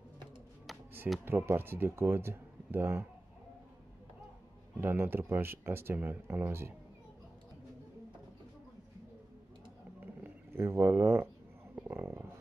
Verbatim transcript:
ces trois parties de code dans, dans notre page H T M L. Allons-y. Et voilà.